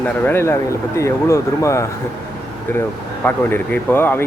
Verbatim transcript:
நிறைய வேலையில்லாதவங்களை பற்றி எவ்வளோ தூரமாக பார்க்க வேண்டியிருக்கு. இப்போது அவங்க